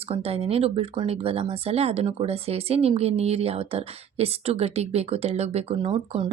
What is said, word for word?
ಸೇರಿಸ್ಕೊತಾ ಇದ್ದೀನಿ. ರುಬ್ಬಿಟ್ಕೊಂಡಿದ್ವಲ್ಲ ಮಸಾಲೆ, ಅದನ್ನು ಕೂಡ ಸೇರಿಸಿ ನಿಮಗೆ ನೀರು ಯಾವ ಥರ ಎಷ್ಟು ಗಟ್ಟಿಗೆ ಬೇಕು ತೆಳ್ಳಗೆ ಬೇಕು ನೋಡಿಕೊಂಡು